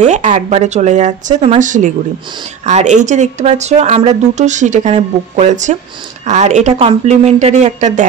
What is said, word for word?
একবারে চলে যাচ্ছে তোমার শিলিগুড়ি। আর এই যে দেখতে পাচ্ছ আমরা দুটো সিট এখানে বুক করেছি, আর এটা কমপ্লিমেন্টারি একটা